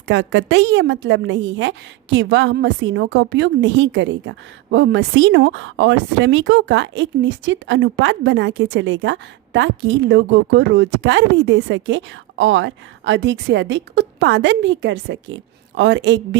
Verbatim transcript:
का कतई ये मतलब नहीं है कि वह मशीनों का उपयोग नहीं करेगा। वह मशीनों और श्रमिकों का एक निश्चित अनुपात बना के चलेगा ताकि लोगों को रोज़गार भी दे सके और अधिक से अधिक उत्पादन भी कर सके और एक